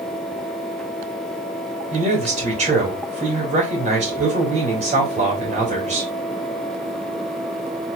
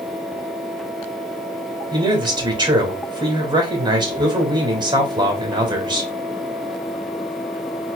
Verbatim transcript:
You know this to be true, for you have recognized overweening self-love in others.